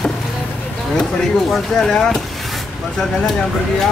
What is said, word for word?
Seribu ponsel ya, ponsel kalian yang pergi ya.